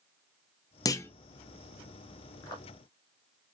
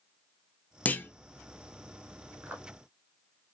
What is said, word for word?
(no speech)